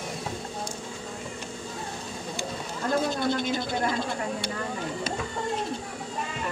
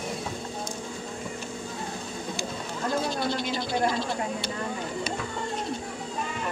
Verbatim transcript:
Alam mo nga nang inoperahan sa kanya nanay.